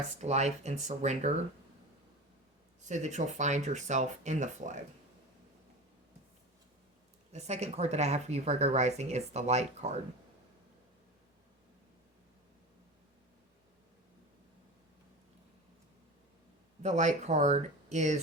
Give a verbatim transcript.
life and surrender so that you'll find yourself in the flow. The second card that I have for you, Virgo rising, is the Light card. The Light card is